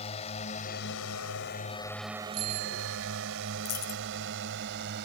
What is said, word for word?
(no speech)